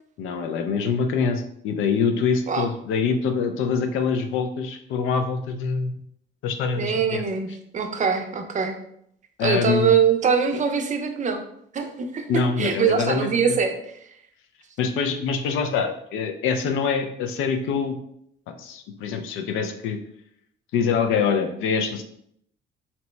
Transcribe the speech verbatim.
Não, ele é mesmo uma criança. E daí o twist todo, Uau. daí toda- todas aquelas voltas que foram à volta de- da história desta criança. Hum, ok, ok. Olha, Ahm, estava muito convencida que não. não, Mas eh, lá agora está, mas não. ia ser. Mas depois, mas depois lá está. Eh, Essa não é a série que eu. pá, se- Por exemplo, se eu tivesse que dizer a alguém, olha, vê esta